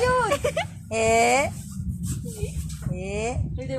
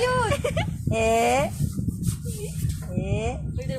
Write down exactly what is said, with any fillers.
Eh. Eh.